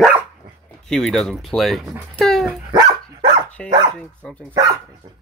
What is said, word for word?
Kiwi doesn't play. She's changing something, something.